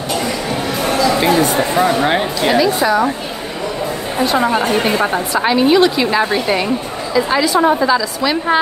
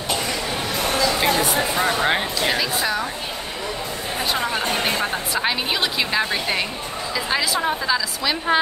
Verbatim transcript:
I think this is the front, right? Yeah, I think so. I just don't know how, how you think about that stuff. I mean, you look cute and everything. It's, I just don't know if it's at a swim pad.